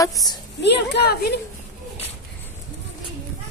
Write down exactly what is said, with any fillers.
Milka, vieni.